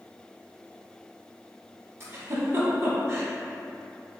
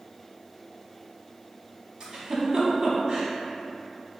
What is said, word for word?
(no speech)